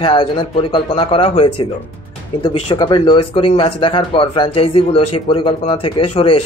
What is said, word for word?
আয়োজনের পরিকল্পনা করা হয়েছিল, কিন্তু বিশ্বকাপের লো স্কোরিং ম্যাচ দেখার পর ফ্র্যাঞ্চাইজিগুলো সেই পরিকল্পনা থেকে সরে এসেছে।